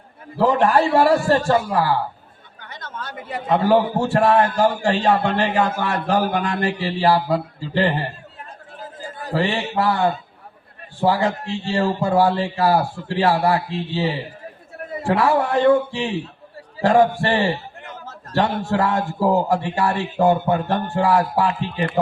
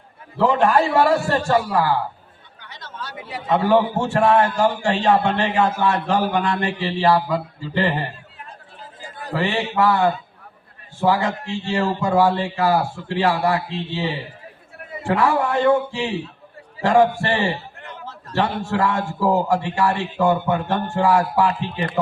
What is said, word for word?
दो ढाई बरस से चल रहा है। अब लोग पूछ रहा है दल कहिया बनेगा, तो आज दल बनाने के लिए आप जुटे हैं। तो एक बार स्वागत कीजिए, ऊपर वाले का शुक्रिया अदा कीजिए। चुनाव आयोग की तरफ से जनसुराज को आधिकारिक तौर पर जनसुराज पार्टी के